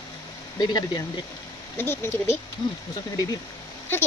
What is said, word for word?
Baby na baby, hindi. Nandito din si baby? Hmm, masarap na baby.